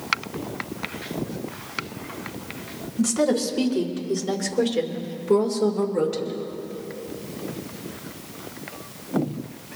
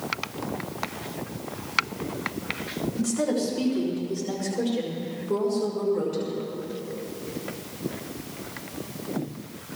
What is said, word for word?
Instead of speaking to his next question, Borosova wrote it.